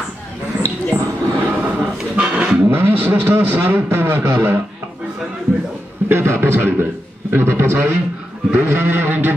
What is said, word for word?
श्रेष्ठ शाहरुख टमाकारलाई यता पछाडि यता पछाडि दुईजनाले